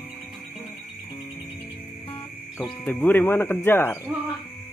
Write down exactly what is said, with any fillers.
Kau kategori mana kejar?